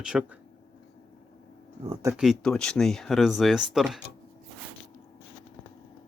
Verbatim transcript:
Такий точний резистор.